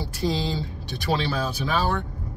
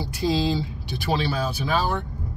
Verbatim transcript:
nineteen to twenty miles an hour.